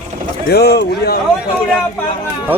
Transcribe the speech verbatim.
Yo, udah.